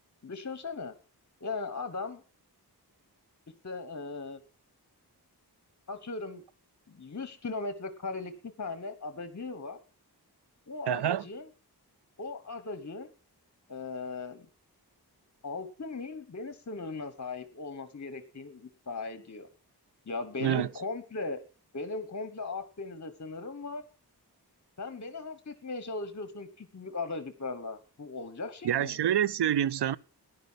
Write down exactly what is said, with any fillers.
Düşünsene. Yani adam işte e, atıyorum yüz kilometre karelik bir tane adacığı var. O Aha. adacığın o adacığın e, altı mil deniz sınırına sahip olması gerektiğini iddia ediyor. Ya benim Evet. komple benim komple Akdeniz'e sınırım var. Sen beni hapsetmeye çalışıyorsun küçücük adacıklarla. Bu olacak şey Ya mi? şöyle söyleyeyim sana.